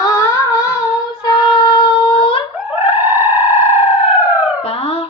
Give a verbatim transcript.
Có